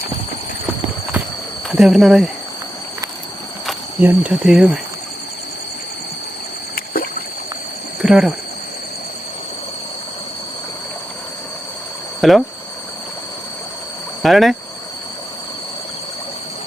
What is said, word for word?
അതെവിടുന്നാണ്? എൻ്റെ ദൈവമേ, ഇവിടെ. ഹലോ, ആരാണേ?